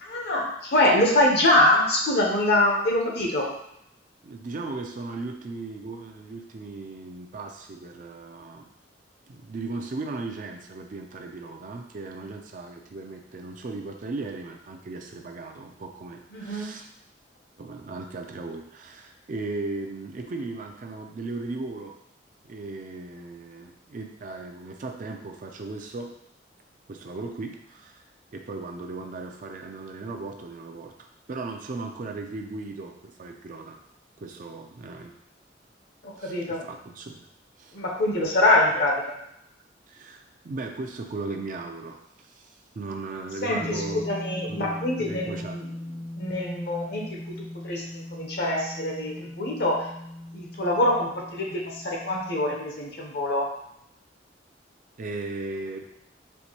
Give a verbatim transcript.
Ah, cioè lo fai già? Scusa, non l'avevo capito. Diciamo che sono gli ultimi, gli ultimi passi per... devi conseguire una licenza per diventare pilota, che è una licenza che ti permette non solo di portare gli aerei, ma anche di essere pagato, un po' come, mm-hmm. come anche altri lavori. E, e quindi mancano delle ore di volo e, e eh, nel frattempo faccio questo, questo lavoro qui e poi quando devo andare a fare andare all'aeroporto, nell'aeroporto. Però non sono ancora retribuito per fare il pilota. Questo eh, ho capito. Fatto, ma quindi lo sarai in pratica? Beh, questo è quello che mi auguro. Non Senti, scusami, ma quindi nel, nel momento in cui tu potresti cominciare a essere retribuito, il tuo lavoro comporterebbe passare quante ore, per esempio, in volo? Eh,